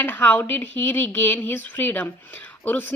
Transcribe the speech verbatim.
and how did he regain his freedom? और उसने